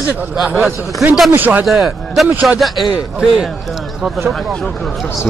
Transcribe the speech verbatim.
فين دم الشهداء؟ دم الشهداء ايه؟ فين؟ اتفضل يا حاج. شكرا شكرا.